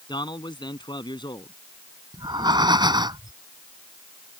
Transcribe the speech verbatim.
Donald was then twelve years old.